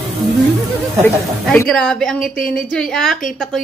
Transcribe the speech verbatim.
Ay, grabe ang ngiti ni Joy, ah. Kita ko